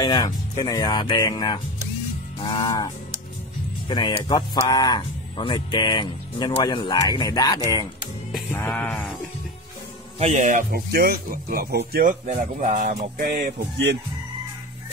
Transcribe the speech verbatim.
đây nè, cái này đèn nè, à, cái này cốt pha, còn này kèn, nhanh qua nhanh lại, cái này đá đèn. À. Nói về phục trước, lột phục trước, đây là cũng là một cái phục zin.